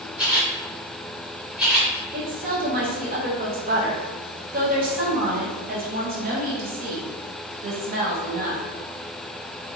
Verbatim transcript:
It's seldom I see other folks' butter, though there's some on it as one's no need to see. The smell's enough.